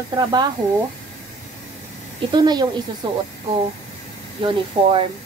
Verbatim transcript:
trabaho, ito na yung isusuot ko, uniform.